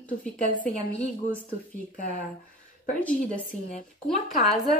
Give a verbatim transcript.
tu fica sem amigos, tu fica perdida, assim, né? Com a casa,